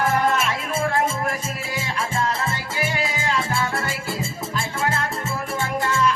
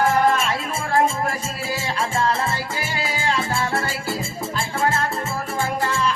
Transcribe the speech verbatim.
ఐదు రంగుల సిరి అద్దాలైకే అద్దాలైకే ఐదవరాత్రి రోజు వంగ